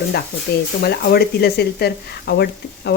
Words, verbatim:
दाखवते. तुम्हाला आवडतील असेल तर आवड